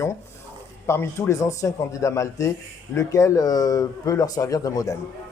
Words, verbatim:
Parmi tous les anciens candidats maltais, lequel euh, peut leur servir de modèle?